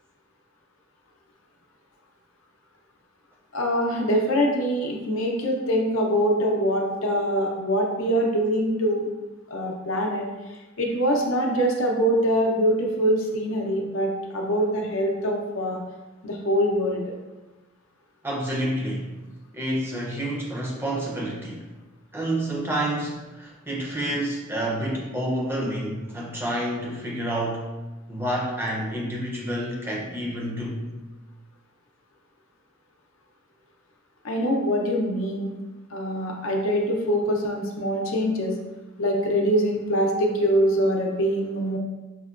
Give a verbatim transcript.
Uh, definitely, it make you think about uh, what uh, what we are doing to uh, planet. It was not just about the beautiful scenery, but about the health of uh, the whole world. Absolutely. It's a huge responsibility. And sometimes it feels a bit overwhelming and trying to figure out what an individual can even do. I know what you mean. Uh, I try to focus on small changes like reducing plastic use or uh, being more